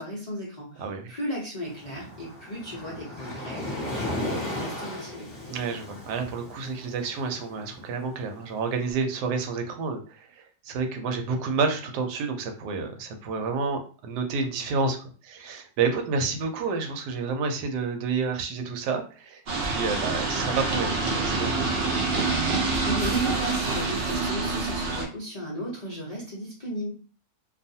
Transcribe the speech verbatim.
soirée sans écran. Ah oui. Plus l'action est claire et plus tu vois tes progrès et tu restes motivé. Ouais, je vois. Ah là, pour le coup, c'est vrai que les actions, elles sont elles sont carrément claires, hein. Genre organiser une soirée sans écran, heu, c'est vrai que moi j'ai beaucoup de mal, je suis tout le temps dessus, donc ça pourrait, heu, ça pourrait vraiment noter une différence, quoi. Bah, écoute, merci beaucoup, ouais, je pense que j'ai vraiment essayé de de hiérarchiser tout ça et puis, heu, bah, ça va pour merci beaucoup. Et n'hésite pas, si tu as des questions sur ce sujet ou sur un autre, je reste disponible.